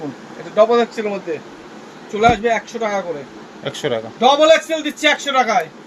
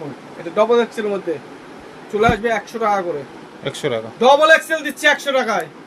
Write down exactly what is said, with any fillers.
এটা double XL এর মধ্যে চলে আসবে একশো টাকা করে। একশো টাকা ডবল এক্সেল দিচ্ছি একশো টাকায়।